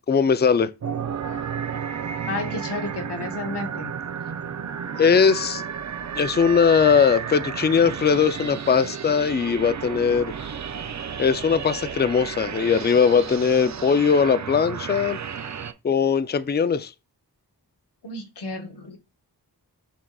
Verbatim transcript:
¿Cómo me sale? Ay, qué chévere, ¿qué tenés en mente? Es, es una fettuccine Alfredo, es una pasta y va a tener, es una pasta cremosa y arriba va a tener pollo a la plancha con champiñones. Uy, qué